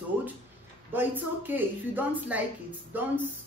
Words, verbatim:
episode, but it's okay if you don't like it. Don't